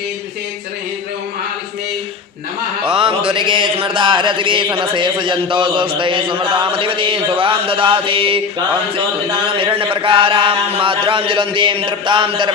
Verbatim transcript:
ओम दुर्गे स्मृता हरसिवे समसे सुजंतो सोष्टे स्मृतामधिपतिं शुभां ददाति ओम सिंधुनां हिरण्यप्रकारां मात्रां ज्वलन्तीं तृप्तां